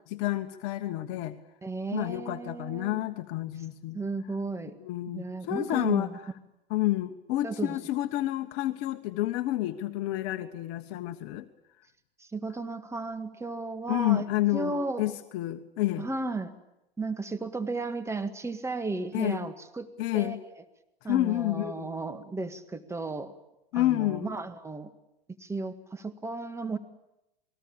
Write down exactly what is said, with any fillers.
時間使えるので、まあ良かったかなって感じですね。すごい。うん。ね、サンさんは、うん、お家の仕事の環境ってどんなふうに整えられていらっしゃいます？仕事の環境は、うん、あの、デスク。ええ、はい。なんか仕事部屋みたいな小さい部屋を作って、ええ、あの、うんうんうん、デスクと、あの、うん、まあ、あの、一応パソコンの